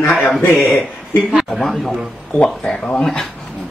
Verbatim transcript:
หน้าแอมเมย์ผมว่าอยู่กวกแตกแล้วบ้างเนี่ย